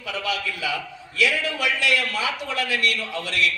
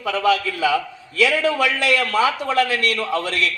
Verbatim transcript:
ಪರವಾಗಿಲ್ಲ, ಎರಡು ಒಳ್ಳೆಯ ಮಾತುಗಳನ್ನು ನೀನು ಅವರಿಗೆ